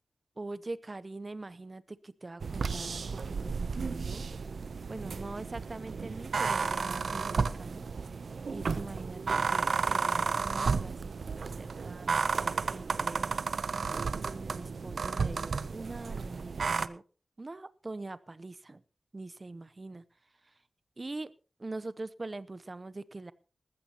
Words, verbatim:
Oye, Karina, imagínate que te va a contar algo que me sucedió. Bueno, no exactamente en mí, pero sí en un primo cercano. Y es que imagínate que eh, una relación súper cercana entre el esposo de ella, una amiga, pero una doña paliza, ni se imagina. Y nosotros pues la impulsamos de que la